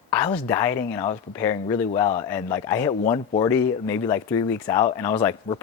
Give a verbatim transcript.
I was dieting and I was preparing really well, and like I hit one forty maybe like three weeks out, and I was like, we're